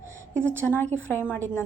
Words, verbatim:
ಇದು ಚೆನ್ನಾಗಿ ಫ್ರೈ ಮಾಡಿದ ನಂತರ